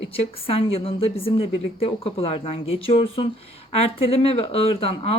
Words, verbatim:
Açık, sen yanında bizimle birlikte o kapılardan geçiyorsun. Erteleme ve ağırdan